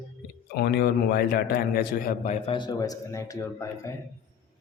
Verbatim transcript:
on your mobile data, and guys you have Wi-Fi, so guys connect your Wi-Fi.